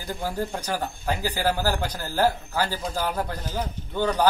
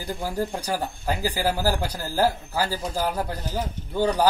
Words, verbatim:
இதுக்கு வந்து பிரச்சனை தான். தங்கி செய்யற மாதிரி பிரச்சனை இல்லை, காஞ்சி போட்ட ஆளுனா பிரச்சனை இல்லை. தூரம்